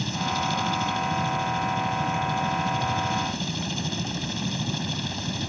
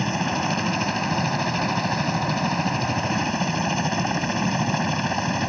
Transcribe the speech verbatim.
(no speech)